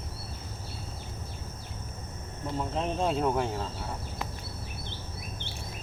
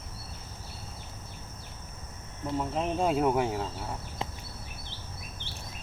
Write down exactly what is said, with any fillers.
Memangkanya dah jenuh kan ya.